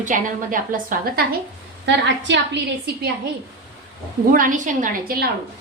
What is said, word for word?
Channel मध्ये आपलं स्वागत आहे। तर आजची आपली रेसिपी आहे गुळ आणि शेंगदाण्याचे लाडू।